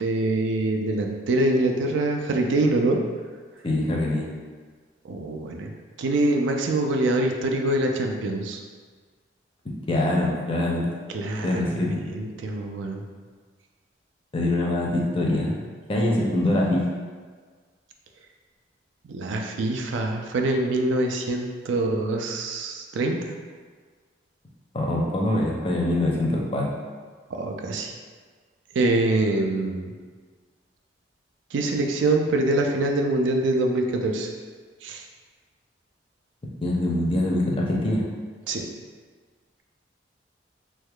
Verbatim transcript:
eh, delantera de Inglaterra, Harry Kane, ¿o no? Sí, Harry Kane. Oh, bueno. ¿Quién es el máximo goleador histórico de la Champions? Cristiano, claramente. C R siete. Claramente, pues, bueno. Te diré una más de historia. ¿Qué año se fundó la FIFA? La FIFA fue en el mil novecientos treinta. Oh, un poco menos, fue en mil novecientos cuatro. Oh, casi. Eh, ¿Qué selección perdió la final del Mundial del dos mil catorce? El final del Mundial de Argentina. Sí.